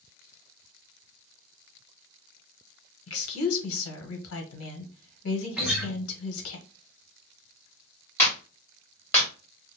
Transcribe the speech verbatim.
"Excuse me, sir," replied the man, raising his hand to his cap.